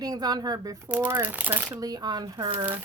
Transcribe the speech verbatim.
things on her before, especially on her